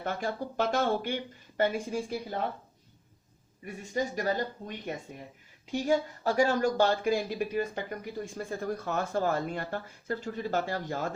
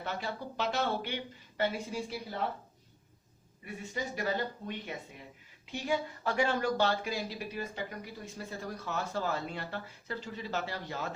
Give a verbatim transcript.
ताकि आपको पता हो कि पेनिसिलिन के खिलाफ रेजिस्टेंस डेवलप हुई कैसे है। ठीक है, अगर हम लोग बात करें एंटीबैक्टीरियल स्पेक्ट्रम की तो इसमें से तो कोई खास सवाल नहीं आता, सिर्फ छोटी छोटी बातें आप याद